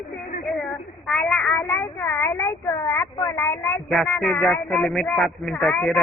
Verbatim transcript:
I like I like I like apple. I like banana. जास्तीत जास्त limit पाच मिनिटाची.